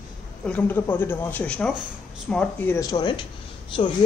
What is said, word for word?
Welcome to the project demonstration of Smart E Restaurant. So here